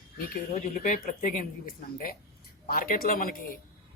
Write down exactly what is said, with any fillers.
మీకు ఈరోజు ఉల్లిపాయ ప్రత్యేకంగా చూపిస్తున్నానంటే మార్కెట్లో మనకి